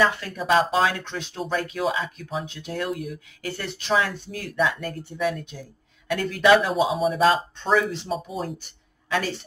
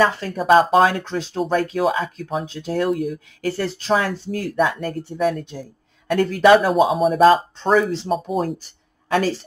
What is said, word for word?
nothing about buying a crystal, Reiki or acupuncture to heal you. It says transmute that negative energy. And if you don't know what I'm on about, proves my point. And it's